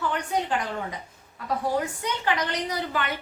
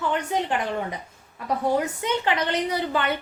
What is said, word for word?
Wholesale കടകളുണ്ട്. അപ്പോൾ wholesale കടകളിൽ നിന്ന് ഒരു ബൾക്ക്